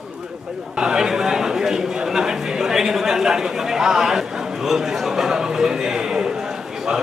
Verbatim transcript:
రోజు తీసుకోకుండా కొంతమంది